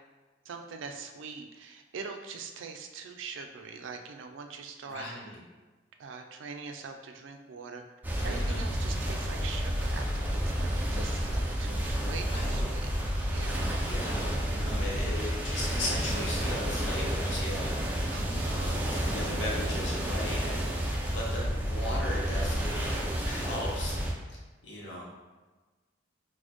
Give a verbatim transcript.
something that's sweet, it'll just taste too sugary. Like, you know, once you start uh, training yourself to drink water, everything else just tastes like sugar afterwards. Just too way too sweet. Yeah. Yeah. Um, it, it just accentuates the other flavors, you know, um, in the beverages are right. But the water definitely helps, you know,